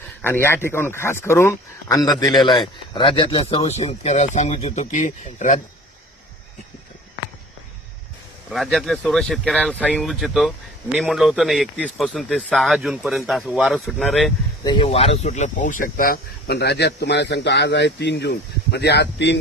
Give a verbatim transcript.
आणि या ठिकाणून खास करून अंदाज दिलेला आहे. राज्यातल्या सर्व शेतकऱ्याला सांगू इच्छितो की राज्यातल्या सर्व शेतकऱ्याला सांगू इच्छितो, मी म्हणलं होतं ना एकतीस पासून ते सहा जून पर्यंत असं वारं सुटणार आहे, तर हे वारं सुटलं पाहू शकता. पण राज्यात तुम्हाला सांगतो आज आहे तीन जून, म्हणजे आज तीन